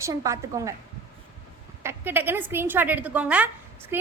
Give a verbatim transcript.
பார்த்துக்கோங்க. டக்கு டக்குன்னு ஸ்க்ரீன்ஷாட் எடுத்துக்கோங்க.